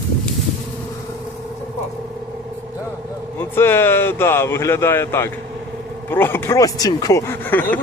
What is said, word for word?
Ну це, да, виглядає так. Про, простенько.